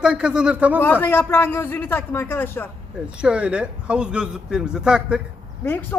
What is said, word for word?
kazanır, tamam mı? Bu arada yaprağın gözlüğünü taktım arkadaşlar. Evet, şöyle havuz gözlüklerimizi taktık. Benimkisi